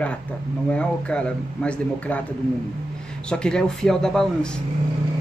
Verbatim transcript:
Não é o cara mais democrata do mundo. Só que ele é o fiel da balança.